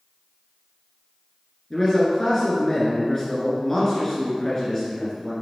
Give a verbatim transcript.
There is a class of men in Bristol monstrously prejudiced against blunt